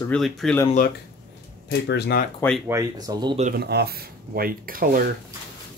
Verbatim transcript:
a really prelim look. Paper is not quite white. It's a little bit of an off-white color.